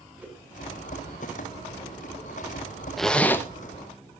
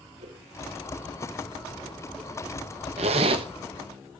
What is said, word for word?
(no speech)